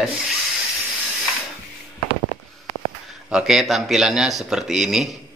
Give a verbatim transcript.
Oke, tampilannya seperti ini.